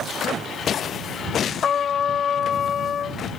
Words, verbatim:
(no speech)